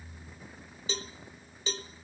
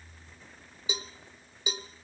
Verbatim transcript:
(no speech)